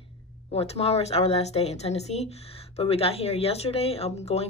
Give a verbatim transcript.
Well, tomorrow is our last day in Tennessee, but we got here yesterday. I'm going